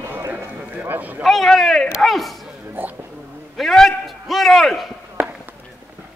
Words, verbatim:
Oh, allez, aus! Réglement, roulage!